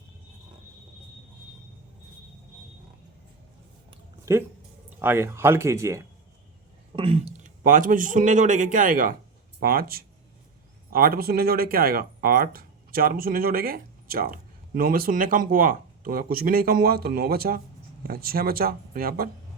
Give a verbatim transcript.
ठीक, आगे हल कीजिए। पाँच में शून्य जोड़ेंगे क्या आएगा पाँच, आठ में शून्य जोड़े क्या आएगा आठ, चार में शून्य जोड़ेंगे चार, नौ में शून्य कम हुआ तो कुछ भी नहीं कम हुआ तो नौ बचा, यहाँ छः बचा और यहाँ पर